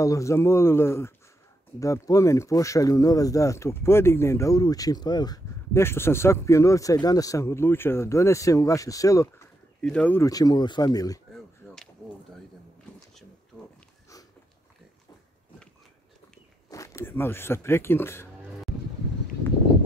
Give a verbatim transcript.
Zamolila da po meni pošalju novac, da to podignem, da uručim, pa evo, nešto sam sakupio novca i danas sam odlučio da donesem u vaše selo i da uručim ovoj familiji. Evo, evo, ovdje idemo, uručit ćemo to. Malo ću sad prekinuti.